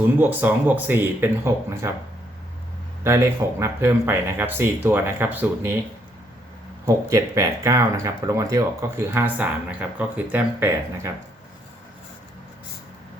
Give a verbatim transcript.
ศูนย์บวกสองบวกสี่เป็นหกนะครับได้เลขหกนับเพิ่มไปนะครับสี่ตัวนะครับสูตรนี้หก เจ็ด แปด เก้านะครับผลรางวัลที่ออกก็คือห้าสามนะครับก็คือแต้มแปดนะครับ